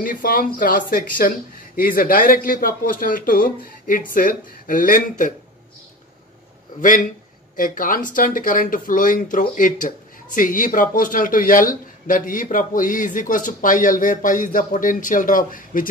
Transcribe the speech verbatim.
Uniform cross section is directly proportional to its length when a constant current flowing through it. See, E proportional to L, that E, E is equals to pi L, where pi is the potential drop which